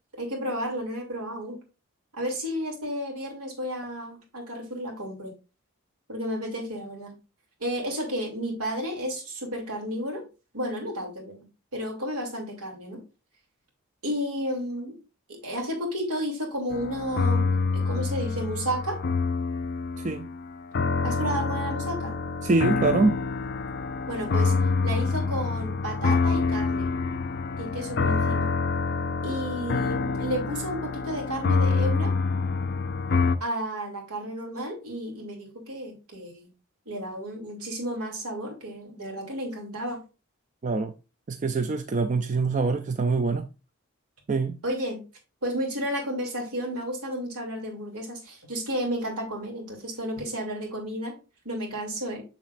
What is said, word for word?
Hay que probarla, no la he probado aún. A ver si este viernes voy a, al Carrefour y la compro, porque me apetece, la verdad. Eh, eso que mi padre es súper carnívoro, bueno, no tanto, pero, pero come bastante carne, ¿no? Y, mm, y hace poquito hizo como una, ¿cómo se dice? Musaca. Sí, ¿Has probado alguna de la musaca? sí, claro. Bueno, pues la hizo con patata y carne y queso por encima. Y le puso un poquito de carne de hebra a la carne normal y, y me dijo que, que le daba un- muchísimo más sabor, que de verdad que le encantaba. Claro. Es que es eso, es que da muchísimos sabores, que está muy bueno. Sí, Oye, pues muy chula la conversación, me ha gustado mucho hablar de hamburguesas. Yo es que me encanta comer, entonces todo lo que sea hablar de comida no me canso, ¿eh?